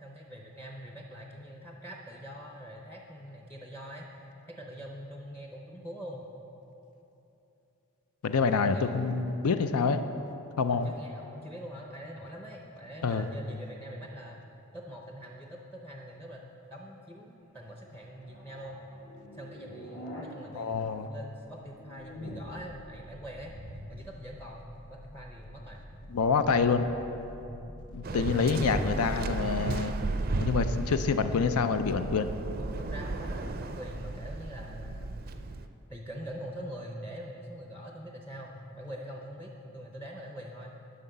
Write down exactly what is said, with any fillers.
Xong thác về Việt Nam remake lại kiểu như tháp rap tự do rồi thác này kia tự do ấy, thác là tự do Trung nghe cũng đúng cuốn luôn. Vậy cái bài nào tôi không biết thì sao ấy, không không? Chưa nghe không? Chưa biết luôn hả? Bài đấy nổi lắm ấy. Bài đấy ờ. Giờ gì về Việt Nam remake là top một thịnh hành YouTube, top hai là rất là đóng chiếm toàn bộ xếp hạng Việt Nam luôn. Sau cái giờ bị nói chung là bị oh. lên Spotify bị gõ ấy, bản quyền ấy, còn YouTube vẫn còn, Spotify thì mất rồi. Bỏ tay luôn. Tự nhiên lấy nhạc người ta xong rồi nhưng mà chưa xin bản quyền hay sao mà bị bản quyền. Thì cẩn cẩn một số người để một số người gõ, tôi không biết tại sao bản quyền hay không, không biết, tôi tôi đoán là bản quyền thôi.